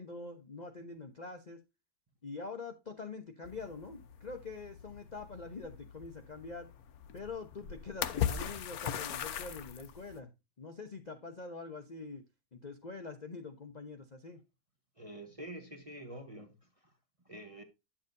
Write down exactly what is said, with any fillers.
no atendiendo en clases y ahora totalmente cambiado, ¿no? Creo que son etapas, la vida te comienza a cambiar, pero tú te quedas con anécdotas de los recuerdos de la escuela. No sé si te ha pasado algo así en tu escuela, has tenido compañeros así. Eh, sí, sí, sí, obvio. Eh,